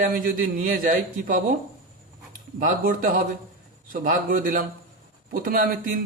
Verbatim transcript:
আমি যদি নিয়ে যাই কি পাবো, ভাগ করতে হবে। সো ভাগ করে দিলাম। প্রথমে আমি তিন